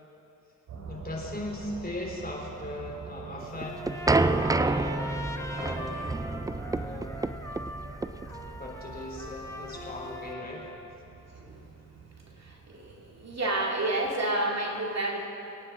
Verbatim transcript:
The dressing stays after uh, affair but it is uh, a strong pain, right? Yeah, yes, uh, my program